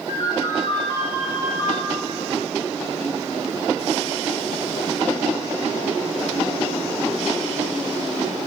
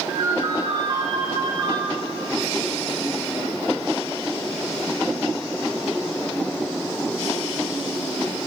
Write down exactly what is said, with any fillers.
(no speech)